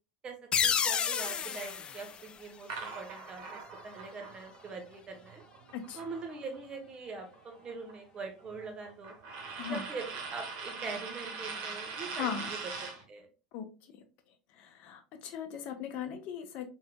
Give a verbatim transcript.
कह सकते हैं कि आपको याद दिलाएँगे कि आपको ये मोस्ट इम्पोर्टेंट काम है, इसको पहले करना है, उसके बाद ये करना है। तो अच्छा। मतलब यही है कि आप अपने रूम में एक व्हाइट बोर्ड लगा दो या हाँ। फिर आप एक डायरी मेंटेन करो, ये सारी हाँ। चीज़ें कर सकते हैं। Okay, okay. अच्छा जैसा आपने कहा ना कि सच